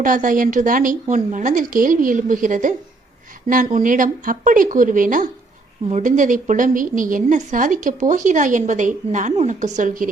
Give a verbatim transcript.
கூடாதா என்றுதானே உன் மனதில் கேள்வி எழும்புகிறது. நான் உன்னிடம் அப்படி கூறுவேனா? முடிந்ததை புலம்பி நீ என்ன சாதிக்கப் போகிறாய் என்பதை நான் உனக்கு சொல்கிறேன்.